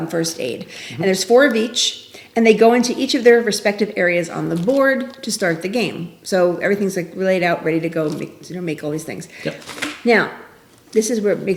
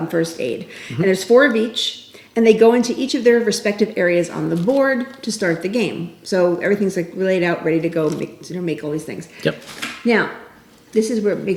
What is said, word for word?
first aid. Mm-hmm. And there's four of each, and they go into each of their respective areas on the board to start the game. So everything's like laid out, ready to go, make, you know, make all these things. Yep. Now, this is where it makes